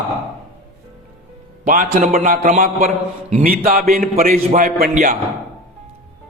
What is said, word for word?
પાંચ નંબરના ક્રમાંક પર નીતાબેન પરેશભાઈ પંડ્યા,